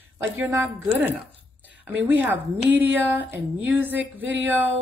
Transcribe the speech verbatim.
like you're not good enough. I mean, we have media and music, video,